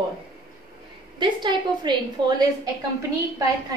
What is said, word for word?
This type of rainfall is accompanied by